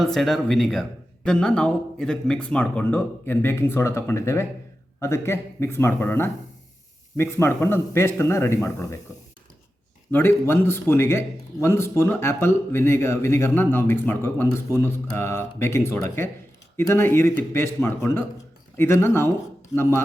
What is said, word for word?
Cedar vinegar ಇದನ್ನು ನಾವು ಇದಕ್ಕೆ ಮಿಕ್ಸ್ ಮಾಡಿಕೊಂಡು ಏನು ಬೇಕಿಂಗ್ ಸೋಡಾ ತೊಗೊಂಡಿದ್ದೇವೆ ಅದಕ್ಕೆ ಮಿಕ್ಸ್ ಮಾಡ್ಕೊಳ್ಳೋಣ. ಮಿಕ್ಸ್ ಮಾಡಿಕೊಂಡು ಒಂದು ಪೇಸ್ಟನ್ನು ರೆಡಿ ಮಾಡ್ಕೊಳ್ಬೇಕು. ನೋಡಿ, ಒಂದು ಸ್ಪೂನಿಗೆ ಒಂದು ಸ್ಪೂನು ಆ್ಯಪಲ್ ವಿನಿಗರ್ ವಿನಿಗರ್ನ ನಾವು ಮಿಕ್ಸ್ ಮಾಡ್ಕೋಬೇಕು ಒಂದು ಸ್ಪೂನು ಬೇಕಿಂಗ್ ಸೋಡಾಕ್ಕೆ. ಇದನ್ನು ಈ ರೀತಿ ಪೇಸ್ಟ್ ಮಾಡಿಕೊಂಡು ಇದನ್ನು ನಾವು ನಮ್ಮ